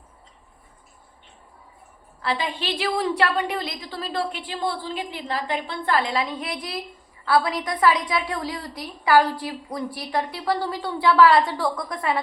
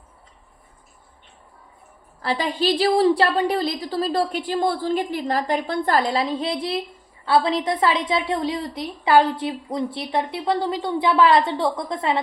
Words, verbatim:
आता ही जी उंची आपण ठेवली ती तुम्ही डोक्याची मोजून घेतलीत ना तरी पण चालेल, आणि हे जी आपण इथं साडेचार ठेवली होती टाळूची उंची, तर ती पण तुम्ही तुमच्या बाळाचं डोकं कसं आहे ना